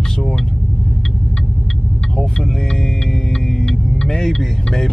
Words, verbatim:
soon. Hopefully, maybe, maybe